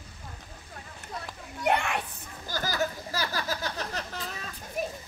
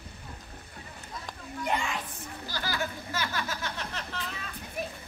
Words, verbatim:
Yes!